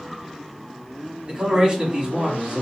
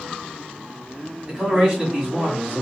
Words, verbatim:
The coloration of these waters